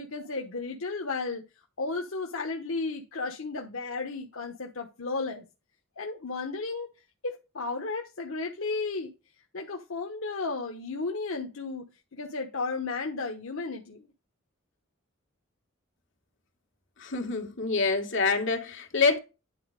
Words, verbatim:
You can say Gretel, while also silently crushing the very concept of flawless and wondering if powder had secretly like a formed a union to, you can say, torment the humanity. Yes, and uh, let